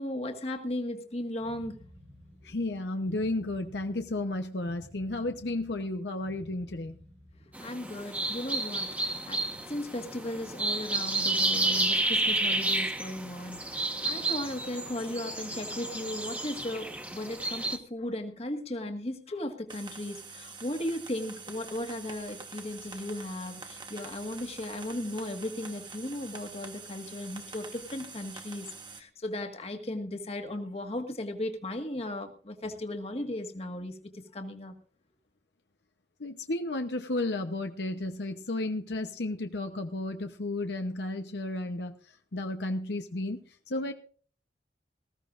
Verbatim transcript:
Oh, what's happening? It's been long. Yeah, I'm doing good. Thank you so much for asking. How it's been for you? How are you doing today? I'm good. You know what? Uh, Since festival is all around the world and the Christmas holiday is going on, I thought okay, I'll call you up and check with you what is the when it comes to food and culture and history of the countries. What do you think? What what are the experiences you have? Yeah, I want to share. I want to know everything that you know about all the culture and history of different countries, so that I can decide on wha- how to celebrate my uh, my festival holidays now, which is coming up. So it's been wonderful about it. So it's so interesting to talk about the food and culture and uh, the, our country's been. So when